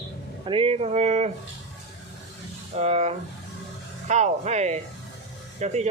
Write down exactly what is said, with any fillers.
อันนี้ก็คือเอ่อข้าวให้เจ้าที่